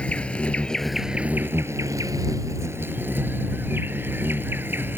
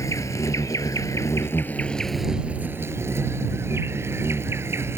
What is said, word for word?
(no speech)